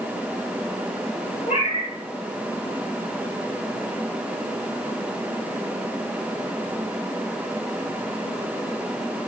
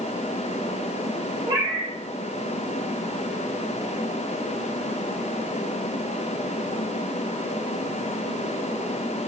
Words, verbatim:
(no speech)